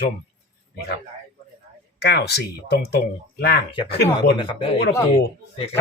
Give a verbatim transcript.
ชมนี่ครับเก้าสี่ตรงๆล่างขึ้นบนนะครับโอ้นะปู